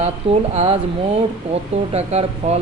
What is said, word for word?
রাতুল আজ মোট কত টাকার ফল